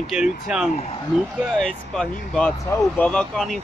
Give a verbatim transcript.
Ընկերության լուկը այս պահին բաց է ու բավականին